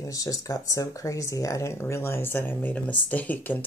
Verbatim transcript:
It just got so crazy. I didn't realize that I made a mistake until